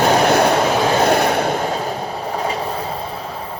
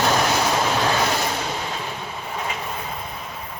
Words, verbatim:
(no speech)